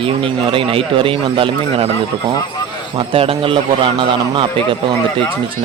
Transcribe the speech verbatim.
Evening வரை night வரையும் வந்தாலுமே இங்கே நடந்துகிட்ருக்கோம். மற்ற இடங்களில் போடுற அன்னதானம்னா அப்பைக்கப்போ வந்துட்டு சின்ன சின்ன